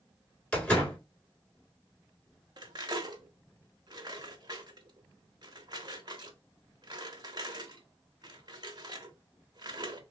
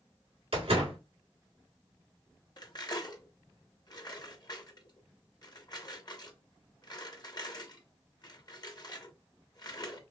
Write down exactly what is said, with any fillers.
(no speech)